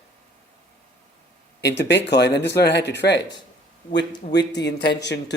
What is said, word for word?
into Bitcoin and just learn how to trade with with the intention to